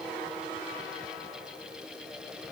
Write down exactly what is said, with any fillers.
(no speech)